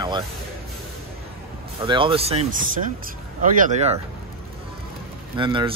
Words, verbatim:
Are they all the same scent? Oh yeah, they are. And then there's